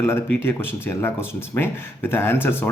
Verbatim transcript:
இல்லாத PTA questions எல்லா கொஸ்டின்ஸுமே with ஆன்சர்ஸோட